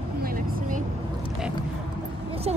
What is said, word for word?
Come lay next to me. Okay.